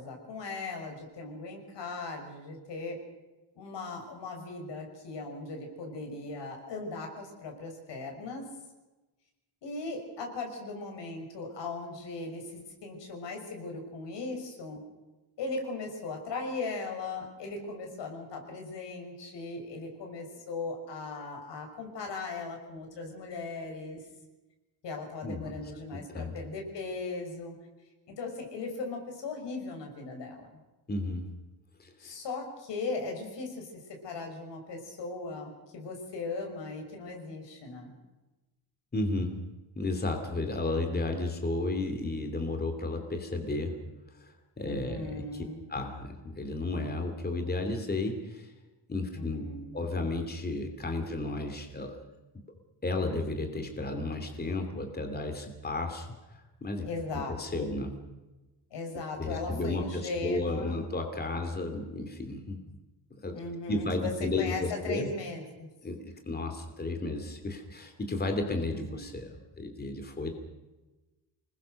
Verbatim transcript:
casar com ela, de ter um green card, de ter uma uma vida aqui aonde ele poderia andar com as próprias pernas. E a partir do momento aonde ele se sentiu mais seguro com isso, ele começou a trair ela, ele começou a não estar presente, ele começou a a comparar ela com outras mulheres, que ela estava demorando Nossa, demais para entendo. perder peso. Então, assim, ele foi uma pessoa horrível na vida dela. Uhum. Só que é difícil se separar de uma pessoa que você ama e que não existe, né? Uhum. Exato, ela idealizou e e demorou para ela perceber, eh, que, Uhum. ah, ele não é o que eu idealizei. Enfim, Uhum. obviamente, cá entre nós, ela ela deveria ter esperado mais tempo até dar esse passo, mas enfim, aconteceu, Exato. né. Você Exato, ela recebeu foi uma pessoa na ingênua. tua casa, enfim, e Uhum. Que vai você depender de conhece há três você. meses. Nossa, três meses. E que vai depender de você. Ele ele foi